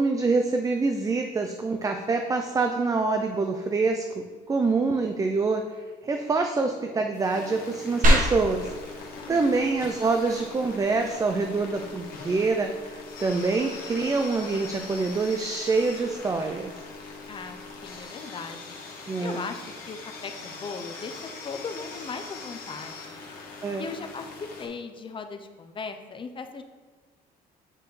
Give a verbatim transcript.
De receber visitas com café passado na hora e bolo fresco, comum no interior, reforça a hospitalidade e aproxima as pessoas. Também as rodas de conversa ao redor da fogueira também criam um ambiente acolhedor e cheio de histórias. Ah, sim, é verdade. Eu É, acho que o café com bolo deixa todo mundo mais à vontade. E eu é. já participei de roda de conversa em festas